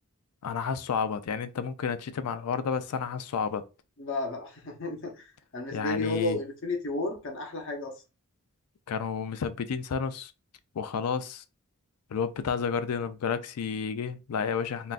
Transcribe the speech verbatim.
انا حاسه عبط يعني، انت ممكن اتشتم على الحوار ده بس انا حاسه عبط. لا لا. أنا بالنسبة لي هو يعني وإنفينيتي وور كان أحلى حاجة أصلا. كانوا مثبتين سانوس وخلاص. الواد بتاع ذا جارديان اوف جالاكسي جه، لا يا باشا احنا